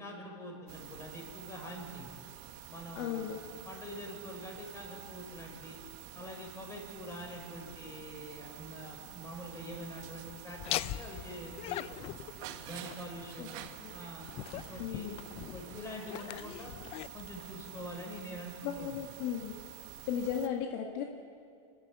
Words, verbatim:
కాకరపోతున్నప్పుడు అది ఎక్కువగా హాని. మనం పండుగ జరుపుకోరు కాబట్టి కాకరపోతు లాంటి, అలాగే పొగకి రానటువంటి మామూలుగా ఏమైనా అటువంటి ఫ్యాక్టరీస్ అవి ఇలాంటివి కూడా కొంచెం చూసుకోవాలని నేను అనుకుంటున్నాను. నిజంగా అండి కరెక్ట్గా